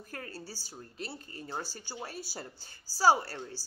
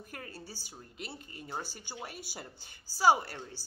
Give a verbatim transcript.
here in this reading in your situation. So Aries,